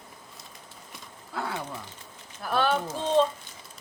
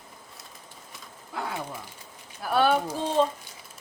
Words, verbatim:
อ้าวว่ะเออกู